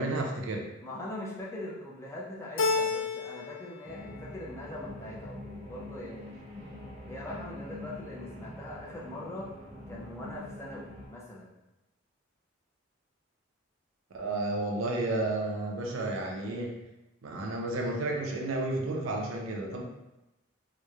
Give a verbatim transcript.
منها افتكر. ما انا مش فاكر الكوبليهات بتاعتها، بس انا فاكر ان هي فاكر النغمه بتاعتها برضه يعني. هي رايحه من دلوقتي لان سمعتها اخر مره كان وانا في ثانوي مثلا. آه والله يا باشا، يعني ايه، ما انا زي ما قلت لك مش ان قوي في دول، فعلشان كده طب